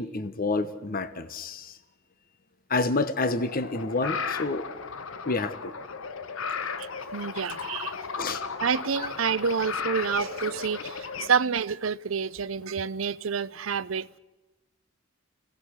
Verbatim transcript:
involve matters. As much as we can involve, so we have to. Mm, yeah. I think I do also love to see some magical creature in their natural habit